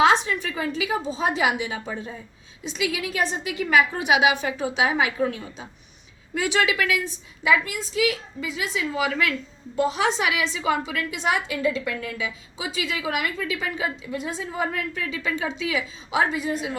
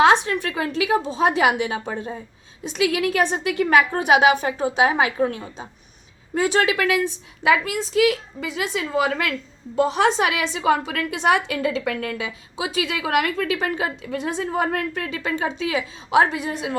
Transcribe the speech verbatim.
Fast and frequently का बहुत ध्यान देना पड़ रहा है, इसलिए ये नहीं कह सकते कि मैक्रो ज़्यादा अफेक्ट होता है, माइक्रो नहीं होता। म्यूचुअल डिपेंडेंस, दैट मीन्स कि बिजनेस इन्वायरमेंट बहुत सारे ऐसे कॉम्पोनेंट के साथ इंटरडिपेंडेंट है। कुछ चीज़ें इकोनॉमिक पे डिपेंड कर बिजनेस इन्वायरमेंट पे डिपेंड करती है और बिजनेस